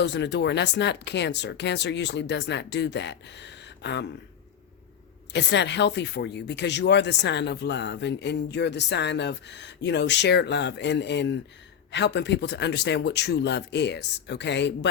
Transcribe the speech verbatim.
closing a door, and that's not cancer. Cancer usually does not do that. Um, it's not healthy for you, because you are the sign of love, and, and you're the sign of, you know, shared love, and, and helping people to understand what true love is. Okay. But